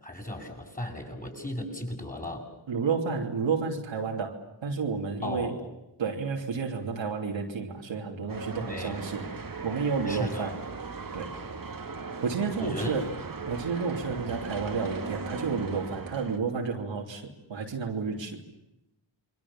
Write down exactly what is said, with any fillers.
还是叫什么饭来着？我记得记不得了。卤肉饭，卤肉饭是台湾的，但是我们因为哦，对，因为福建省跟台湾离得近嘛，所以很多东西都很相对，似。我们也有卤肉饭，是的，对。我今天中午吃的，我觉得我今天中午吃的那家台湾料理店，它就有卤肉饭，它的卤肉饭就很好吃，我还经常过去吃。